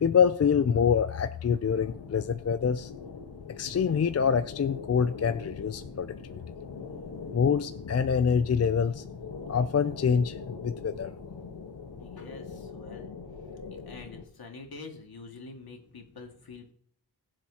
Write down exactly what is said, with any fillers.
People feel more active during pleasant weathers. Extreme heat or extreme cold can reduce productivity. Moods and energy levels often change with weather. Yes, well, and sunny days usually make people feel